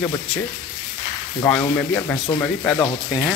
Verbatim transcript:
के बच्चे गायों में भी और भैंसों में भी पैदा होते हैं।